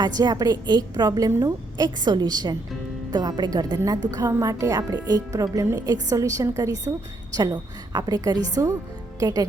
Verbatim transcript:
આજે આપણે એક પ્રોબ્લેમનું એક સોલ્યુશન, તો આપણે ગરદનના દુખાવા માટે આપણે એક પ્રોબ્લેમનું એક સોલ્યુશન કરીશું. ચલો આપણે કરીશું કેટેન